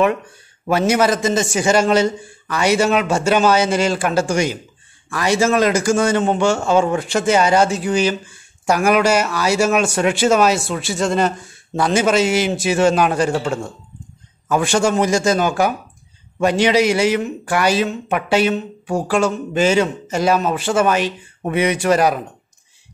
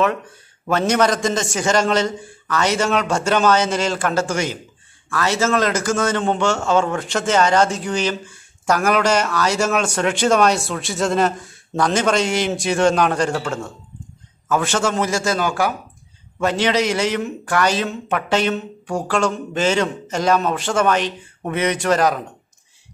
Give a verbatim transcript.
അപ്പോൾ വന്യമരത്തിൻ്റെ ശിഖരങ്ങളിൽ ആയുധങ്ങൾ ഭദ്രമായ നിലയിൽ കണ്ടെത്തുകയും ആയുധങ്ങൾ എടുക്കുന്നതിന് മുമ്പ് അവർ വൃക്ഷത്തെ ആരാധിക്കുകയും തങ്ങളുടെ ആയുധങ്ങൾ സുരക്ഷിതമായി സൂക്ഷിച്ചതിന് നന്ദി പറയുകയും ചെയ്തു എന്നാണ് കരുതപ്പെടുന്നത്. ഔഷധ മൂല്യത്തെ നോക്കാം. വന്യയുടെ ഇലയും കായും പട്ടയും പൂക്കളും വേരും എല്ലാം ഔഷധമായി ഉപയോഗിച്ചു വരാറുണ്ട്.